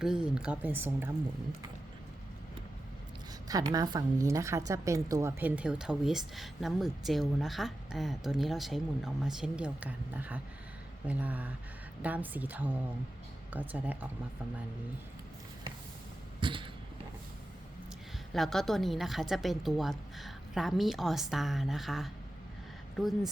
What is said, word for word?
กลื่นก็เป็นทรงด้ามหมุนถัดมาฝั่งนี้นะคะจะเป็นตัว Pentel Twist น้ำหมึกเจลนะคะอ่าตัวนี้เราใช้หมุนออกมาเช่นเดียวกันนะคะเวลาด้ามสีทองก็จะได้ออกมาประมาณนี้ แล้วก็ตัวนี้นะคะจะเป็นตัว Rami All Star นะคะรุ่น